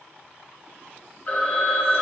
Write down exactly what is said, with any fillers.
(no speech)